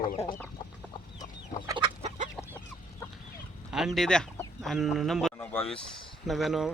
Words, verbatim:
अंडे द्या आणि नंबर बावीस नव्याण्णव